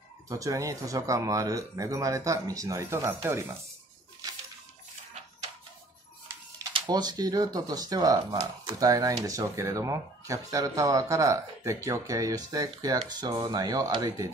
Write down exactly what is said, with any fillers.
途中に図書館もある恵まれた道のりとなっております。公式ルートとしては、まあ、歌えないんでしょうけれども、キャピタルタワーからデッキを経由して区役所内を歩いてい